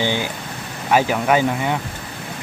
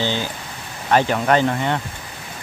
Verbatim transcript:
ai chọn cây nào ha.